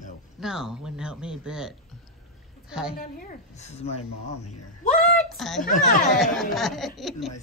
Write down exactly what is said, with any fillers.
No. No, wouldn't help me a bit. What's going on down here? This is my mom here. What? Hi. Hi. My